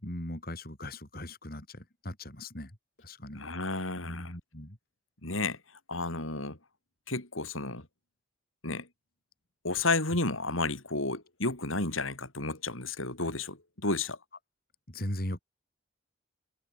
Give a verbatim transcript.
うん、もう外食外食外食なっちゃうなっちゃいますね。確かに。うああ、ん、うん。ね、あの、結構その、ね、お財布にもあまりこう良くないんじゃないかって思っちゃうんですけど、どうでしょうどうでした？全然よ